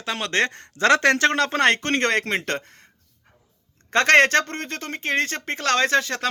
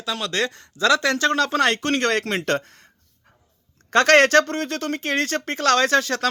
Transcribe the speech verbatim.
शेतामध्ये, जरा त्यांच्याकडून आपण ऐकून घेऊ एक मिनिट. काका, याच्यापूर्वी जे तुम्ही केळीचे पीक लावायचं शेतामध्ये